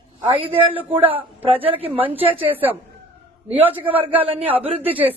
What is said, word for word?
ఐదేళ్లు కూడా ప్రజలకి మంచే చేశాం. నియోజకవర్గాలన్నీ అభివృద్ధి చేశాం.